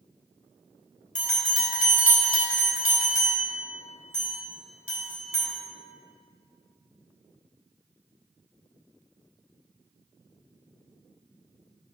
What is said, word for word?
(no speech)